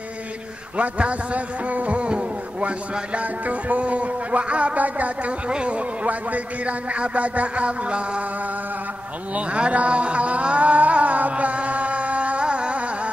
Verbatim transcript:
وتصفه وصلاته وعبدته وذكرا أبدا الله الله